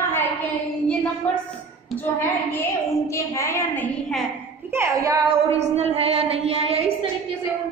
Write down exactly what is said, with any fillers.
है कि ये नंबर्स जो है ये उनके हैं या नहीं है, ठीक है, या ओरिजिनल है या नहीं है, या इस तरीके से